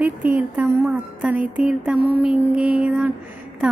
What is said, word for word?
తీర్థం అత్తని తీర్థము మింగేదాన్